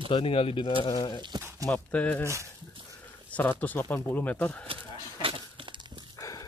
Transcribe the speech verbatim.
kita ningali dina map teh seratus delapan puluh meter.